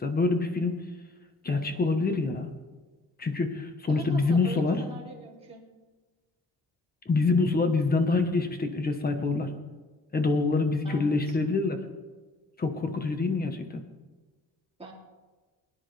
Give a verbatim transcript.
Da böyle bir film gerçek olabilir ya. Çünkü sonuçta bizi Yapamazlar, böyle bir bulsalar, senaryo mümkün. bizi bulsalar bizden daha gelişmiş teknolojiye sahip olurlar. E doğal olarak bizi Evet. köleleştirebilirler. Çok korkutucu değil mi gerçekten? Ben